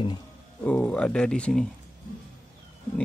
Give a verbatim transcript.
Ini. Oh, ada di sini. Ini